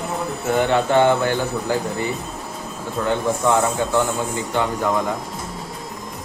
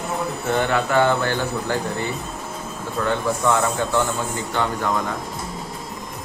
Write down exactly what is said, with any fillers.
तर आता बैला सोडलाय घरी, आता थोड्या वेळ बसतो, आराम करतो, मग निघतो आम्ही जावाला.